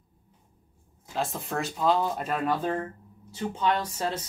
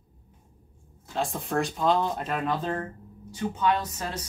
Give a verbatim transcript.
That's the first pile. I got another two piles set aside.